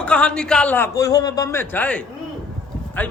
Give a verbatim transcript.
कहाँ निकाल रहा कोई हो में बम्मे चाहे